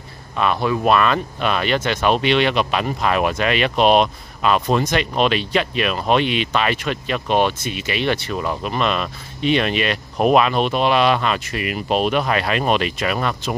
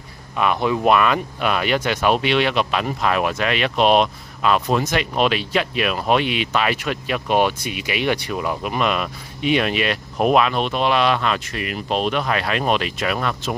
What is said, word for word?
啊去玩啊一隻手錶一個品牌或者係一個啊款式，我哋一樣可以帶出一個自己嘅潮流。咁啊呢樣嘢好玩好多啦嚇，全部都係喺我哋掌握中。